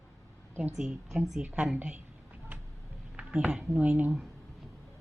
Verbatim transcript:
จังสีจังสีคันได้นี่ค่ะหน่วยหนึ่ง